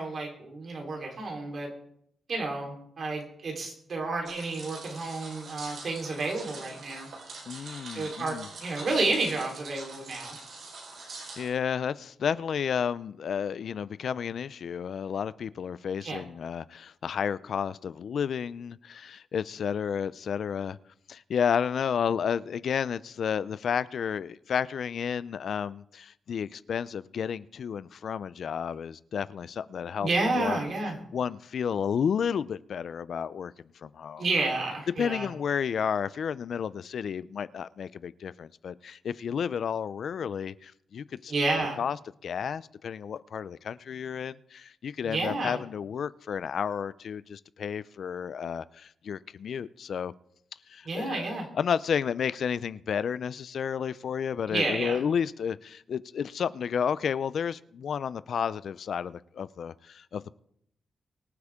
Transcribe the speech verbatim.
like, you know, work at home, but, you know, I it's there aren't any work at home, uh, things available right now. There aren't, Mm-mm. you know, really any jobs available now. Yeah, that's definitely um, uh, you know becoming an issue. Uh, a lot of people are Yeah. facing uh, the higher cost of living, et cetera, et cetera. Yeah, I don't know. I'll, uh, again, it's the the factor factoring in um, the expense of getting to and from a job is definitely something that helps Yeah, one yeah. one feel a little bit better about working from home. Yeah, Depending yeah. on where you are, if you're in the middle of the city, it might not make a big difference. But if you live at all rurally, you could s- the Yeah. cost of gas, depending on what part of the country you're in, you could end up Yeah. having to work for an hour or two just to pay for uh, your commute. So uh, Yeah, yeah. I'm not saying that makes anything better necessarily for you, but it, Yeah, it yeah. at least uh, it's it's something to go. Okay, well, there's one on the positive side of the of the of the